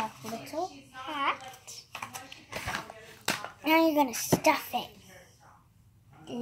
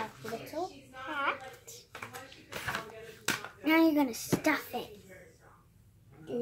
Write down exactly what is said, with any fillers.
a little hat. Now you're going to stuff it.